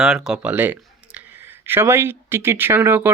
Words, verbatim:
আর কপালে। সবাই টিকিট সংগ্রহ